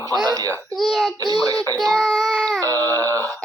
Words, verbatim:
perempuan tadi ya. Jadi mereka itu uh,